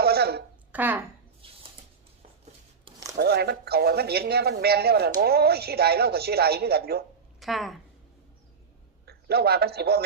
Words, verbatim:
ว่าท่านค่ะเออให้มันเขาให้มันเห็นเนี่ยมันแมนเนี่ยมันโอ้ยเสียดายเราก็เสียดายด้วยกันอยู่ค่ะแล้วว่ามันสิบ่